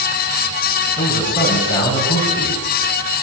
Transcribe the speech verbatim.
When the sun found a hoofbeat